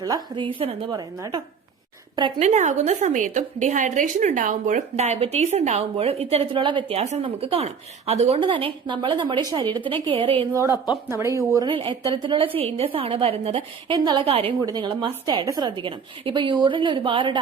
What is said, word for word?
ഉള്ള റീസൺ എന്ന് പറയുന്നത് കേട്ടോ. പ്രഗ്നന്റ് ആകുന്ന സമയത്തും ഡിഹൈഡ്രേഷൻ ഉണ്ടാവുമ്പോഴും ഡയബറ്റീസ് ഉണ്ടാവുമ്പോഴും ഇത്തരത്തിലുള്ള വ്യത്യാസം നമുക്ക് കാണാം. അതുകൊണ്ട് തന്നെ നമ്മൾ നമ്മുടെ ശരീരത്തിനെ കെയർ ചെയ്യുന്നതോടൊപ്പം നമ്മുടെ യൂറിനിൽ എത്തരത്തിലുള്ള ചേഞ്ചസ് ആണ് വരുന്നത് എന്നുള്ള കാര്യം കൂടി നിങ്ങൾ മസ്റ്റ് ആയിട്ട് ശ്രദ്ധിക്കണം. ഇപ്പൊ യൂറിനിൽ ഒരുപാട്